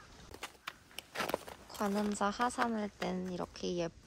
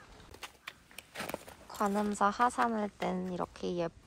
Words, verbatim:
관음사 하삼을 땐 이렇게 예쁜